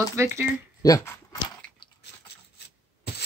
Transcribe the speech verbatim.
Look, Victor? Yeah.